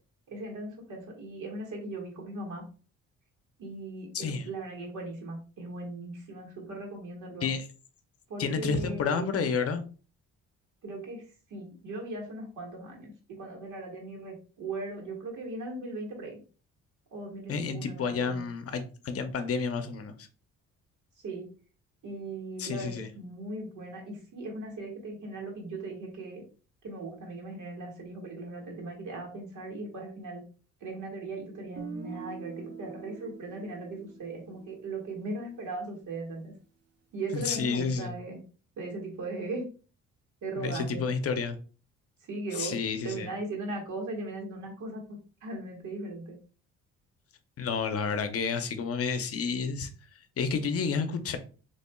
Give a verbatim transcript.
que se entra en suspenso. Y es una serie que yo vi con mi mamá y es, Sí, la verdad que es buenísima. Es buenísima, súper recomiendo luego. Tie- tiene tres temporadas por Porque ahí, ¿verdad? creo que sí, yo vi hace unos cuantos años. Y cuando de la verdad ya ni recuerdo, yo creo que vi en el dos mil veinte por ahí, o Eh, eh, dos mil veintiuno, no tipo allá, recuerdo. en- ay- allá en pandemia más o menos. Sí, y la Sí, sí, verdad que es sí. muy buena. Y sí, es una serie que te genera lo que yo te dije que, que me gusta a mí, que me generan las series o películas, ¿verdad? El tema de que te haga pensar y después al final crees una teoría y tu teoría nada que ver, tipo, te re sorprende al final lo que sucede. Es como que lo que menos esperaba sucede, ¿entendés? Y eso es lo que a mí me Sí, sí, gusta sí. de, de ese tipo de, de De ese tipo rodajes. de historia. Sí, que vos Sí, sí, terminás sí. diciendo una cosa y terminás diciendo una cosa totalmente diferente. No, la verdad que así como me decís, es que yo llegué a escuchar.